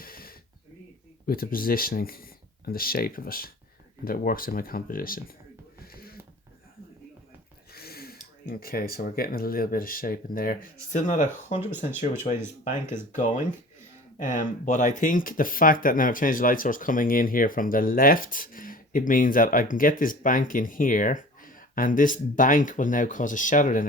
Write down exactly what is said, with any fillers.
with the positioning and the shape of it, and it works in my composition. Okay, so we're getting a little bit of shape in there. Still not a hundred percent sure which way this bank is going, um, but I think the fact that now I've changed the light source coming in here from the left, it means that I can get this bank in here, and this bank will now cause a shadow in